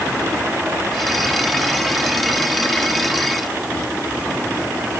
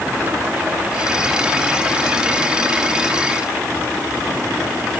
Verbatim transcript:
(no speech)